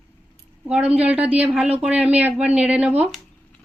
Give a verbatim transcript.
গরম জলটা দিয়ে ভালো করে আমি একবার নেড়ে নেব।